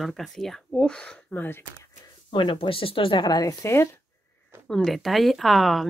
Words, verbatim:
que hacía. Uf, madre mía. Bueno, pues esto es de agradecer. Un detalle. Ah,